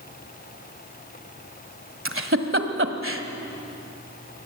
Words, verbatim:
(no speech)